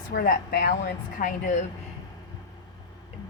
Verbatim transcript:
where that balance kind of